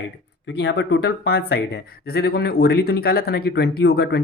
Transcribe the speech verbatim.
क्योंकि यहाँ पर टोटल पांच साइड है। जैसे देखो हमने ओरली तो निकाला था ना कि ट्वेंटी होगा,